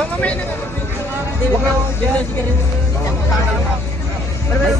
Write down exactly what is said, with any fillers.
Mamaya na nga. Huwag ka.